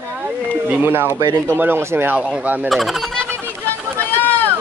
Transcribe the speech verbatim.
Hindi muna ako pwedeng tumalong kasi may hawak akong camera eh.